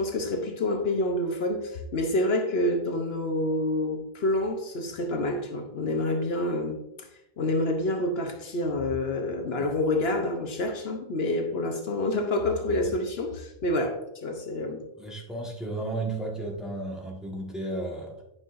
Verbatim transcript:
Je pense que ce serait plutôt un pays anglophone, mais c'est vrai que dans nos plans, ce serait pas mal, tu vois? On aimerait bien, heu, on aimerait bien repartir, heu, bah, alors on regarde, hein, on cherche, hein, mais pour l'instant, on n'a pas encore trouvé la solution. Mais voilà, tu vois, c'est, heu Ouais, je pense que vraiment une fois que tu as un un peu goûté à